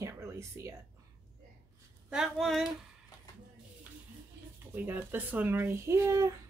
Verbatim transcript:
can't really see it. That one. We got this one right here.